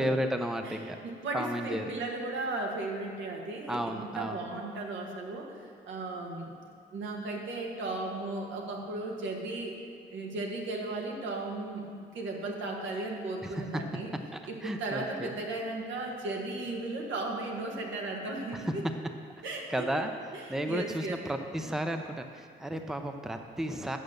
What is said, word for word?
Favourite అన్నమాట ఇంకా. Tom and ఇప్పటికి జెర్రీ. పిల్లలు గూడా ఫేవరెటే అది. అవును. ఎంత అవును. బావుంటదో అసలు. ఆహ్, నాకైతే టాము ఒకప్పుడు జెర్రీ జెర్రీ గెలవాలి, టామ్‌కి దెబ్బలు తాకాలి అని కోరుకునేదాన్ని. ఇప్పుడు తర్వాత ఓకే. పెద్దగా అయినంక జెర్రీ ఈవిల్, టామ్ ఇన్నోసెంట్ అని అర్థమైంది. కదా! నేను గూడా యెస్. చూసిన యెస్. ప్రతిసారి అనుకుంటాను. అరే పాపం ప్రతిసా